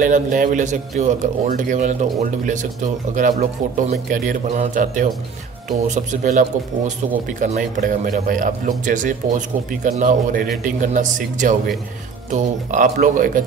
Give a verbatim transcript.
लेना नया भी ले सकते हो, अगर ओल्ड कैमरा लेना तो ओल्ड भी ले सकते हो। अगर आप लोग फ़ोटो में कैरियर बनाना चाहते हो तो सबसे पहले आपको पोज तो कॉपी करना ही पड़ेगा मेरा भाई। आप लोग जैसे पोज कॉपी करना और एडिटिंग करना सीख जाओगे तो आप लोग एक